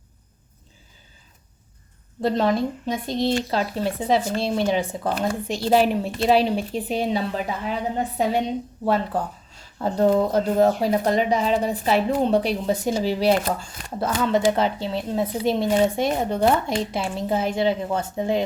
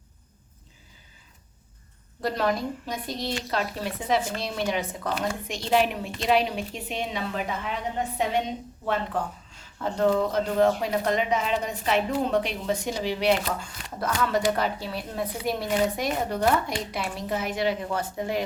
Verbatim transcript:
Good morning. Ngasigi card ki message happening yang minarase ko. Ngasi se irai numit irai numit ki se number da haragana seven one ko. Ado aduga akoina color da haragana sky blue umba kai umba se nabi be ko. Ado ahamba da card ki message yang minarase aduga ai timing ga haijarage ko asdale